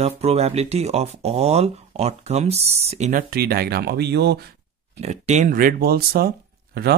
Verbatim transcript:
The probability of all outcomes in a tree diagram. अब यो ten red balls छ र